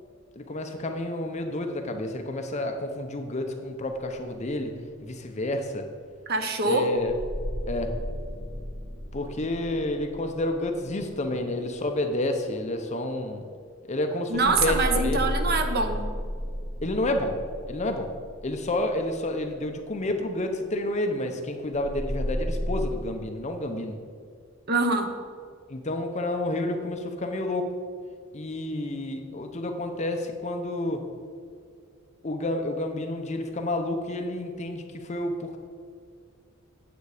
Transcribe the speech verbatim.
Ele começa a ficar meio, meio doido da cabeça. Ele começa a confundir o Guts com o próprio cachorro dele, vice-versa. Cachorro? É, é. Porque ele considera o Guts isso também, né? Ele só obedece, ele é só um. Ele é como se fosse um Nossa, pet mas pra então ele. ele não é bom. Ele não é bom, ele não é bom. Ele só, ele só, ele deu de comer pro Guts e treinou ele, mas quem cuidava dele de verdade era a esposa do Gambino, não o Gambino. Aham. Então, quando ela morreu, ele começou a ficar meio louco. E tudo acontece quando o, Gam, o Gambino um dia ele fica maluco e ele entende que foi o por-